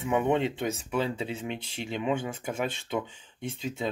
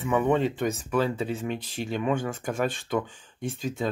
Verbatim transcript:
Малоли, то есть блендер измельчили. Можно сказать, что действительно